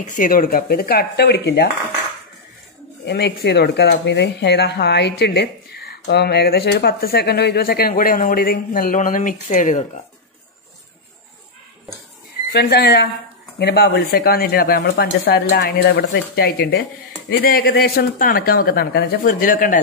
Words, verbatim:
Mix ചെയ്ത് കൊടുക്കുക. അപ്പൊ ഇത് കട്ട പിടിക്കില്ല, മിക്സ് ചെയ്ത് കൊടുക്കുക. അപ്പൊ ഇത് ഏകദേശം ആയിട്ടുണ്ട്. അപ്പം ഏകദേശം ഒരു പത്ത് സെക്കൻഡോ ഇരുപത് സെക്കൻഡോ കൂടെ ഒന്നും കൂടി ഇത് നല്ലോണം ഒന്ന് മിക്സ് ചെയ്ത് വെക്കുക. ഫ്രണ്ട്സ് അങ്ങനെ ഇങ്ങനെ ബബിൾസ് ഒക്കെ വന്നിട്ടുണ്ട്. അപ്പൊ നമ്മൾ പഞ്ചസാര ലായനി ഇത് ഇവിടെ സെറ്റ് ആയിട്ടുണ്ട്. ഇത് ഏകദേശം ഒന്ന് തണുക്കാൻ വെക്കുക. തണുക്കാന്ന് വെച്ചാൽ ഫ്രിഡ്ജിലൊക്കെ ഉണ്ടായി